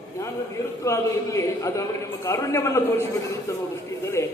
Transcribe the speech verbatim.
ಜ್ಞಾನ ಇರುತ್ತೋ ಅದು ಇಲ್ಲಿ ಅದು ನಮಗೆ ನಿಮ್ಮ ಕಾರುಣ್ಯವನ್ನು ತೋರಿಸಿಬಿಟ್ಟಿರುತ್ತೆ ಅನ್ನೋ ದೃಷ್ಟಿಯಿಂದಲೇ